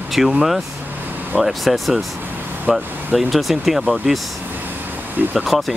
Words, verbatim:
tumors or abscesses. But the interesting thing about this, the cause and